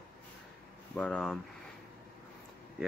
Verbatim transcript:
But um, yeah.